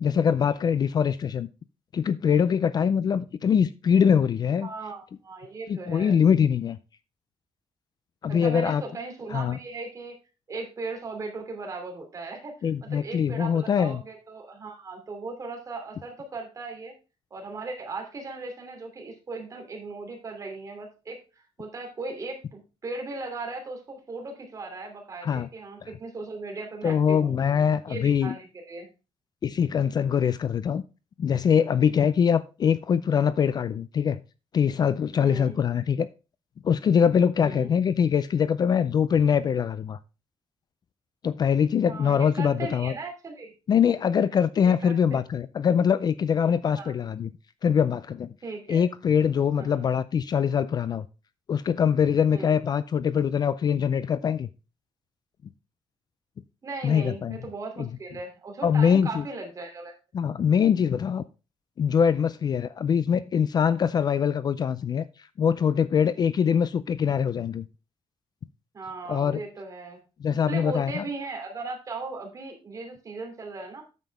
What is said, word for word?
जैसे अगर बात करें डिफॉरेस्टेशन, क्योंकि पेड़ों की कटाई मतलब इतनी स्पीड में हो रही है हाँ कि, हाँ ये कि तो कोई है। लिमिट ही नहीं है। अभी अच्छा अगर मैंने सु, आप, कहीं सुना हाँ, भी है कि एक पेड़ सौ बेटों के बराबर होता है मतलब एग्जैक्टली एक exactly, पेड़ वो आप होता है। लगाओगे तो हाँ तो वो थोड़ा सा असर तो करता ही है। और हमारे आज की जनरेशन है जो कि इसको एकदम इग्नोर ही कर रही है। बस एक होता है कोई एक पेड़ भी लगा रहा है तो उसको फोटो खिंचवा रहा है बकायदे हाँ, कि हाँ कितनी सोशल मीडिया पे मैं तो एक्टिव हूँ, मैं ये अभी दिखाने के लिए। इसी कंसर्न को रेस कर देता हूँ। जैसे अभी क्या है कि आप एक कोई पुराना पेड़ काट दो, ठीक है, तीस साल, चालीस साल हम्म पुराना, ठीक है, उसकी जगह पे लोग क्या हम्म कहते हैं कि ठीक है, इसकी जगह पे मैं दो पेड़, नए पेड़ लगा दूंगा। तो पहली चीज, एक हाँ ये नॉर्मल सी बात करते नहीं बताओ है आप। ना एक्चुअली। नहीं नहीं, अगर करते ये हैं फिर भी हम करते बात करें, अगर मतलब एक की जगह आपने पांच पेड़ हाँ लगा दिए, फिर भी हम बात करते हैं। ठीक है। एक पेड़ जो हाँ मतलब बड़ा तीस चालीस साल पुराना हो, उसके कंपैरिजन में क्या है, हम्म पांच छोटे पेड़ उतने ऑक्सीजन जनरेट कर पाएंगे? नहीं नहीं कर नहीं ये तो बहुत पाएंगे। मुश्किल है उसमें और टाइम मेन चीज, काफी लग जाएगा वैसे। हाँ मेन चीज बताओ आप, जो एटमोसफियर है अभी, इसमें इंसान का सर्वाइवल का कोई चांस नहीं है। वो छोटे पेड़ एक ही दिन में सूख के किनारे हो जाएंगे। हाँ और ये तो है। जैसा आपने अरे बताया होते ना, भी हैं अगर आप चाहो अभी ये जो सीजन चल रहा है ना